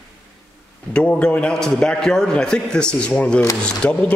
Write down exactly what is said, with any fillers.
Door going out to the backyard, and I think this is one of those double doors.